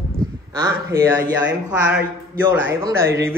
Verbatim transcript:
Đó, thì giờ em khoa vô lại vấn đề review